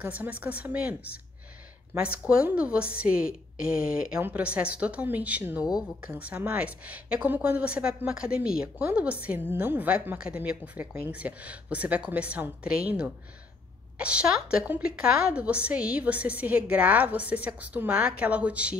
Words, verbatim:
cansa mais, cansa menos. Mas quando você é, é um processo totalmente novo, cansa mais. É como quando você vai para uma academia. Quando você não vai para uma academia com frequência, você vai começar um treino, é chato, é complicado você ir, você se regrar, você se acostumar àquela rotina.